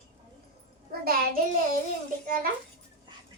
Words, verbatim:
మా డాడీ లేరు ఇంటికాడ.